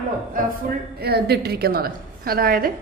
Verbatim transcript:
Full ഇതിട്ടിരിക്കുന്നത്. അതായത്